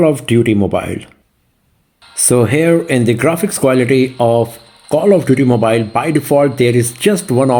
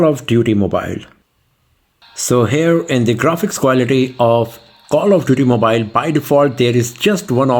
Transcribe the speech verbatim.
of Duty Mobile. So here in the graphics quality of Call of Duty Mobile, by default there is just one